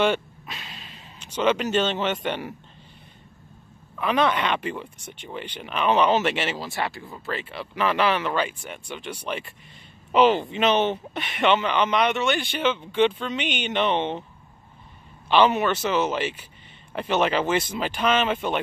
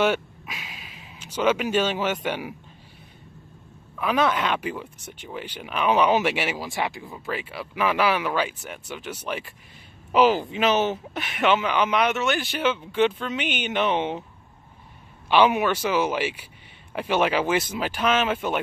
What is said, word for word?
But that's what I've been dealing with, and I'm not happy with the situation. I don't, I don't think anyone's happy with a breakup. Not not in the right sense of just like, oh, you know, I'm, I'm out of the relationship, good for me. No. I'm more so like, I feel like I wasted my time. I feel like